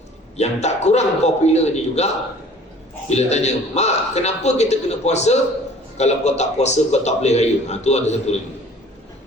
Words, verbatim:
Yang tak kurang popularnya juga, bila tanya, mak, kenapa kita kena puasa? Kalau kau tak puasa, kau tak boleh raya. Ha, tu ada satu lagi.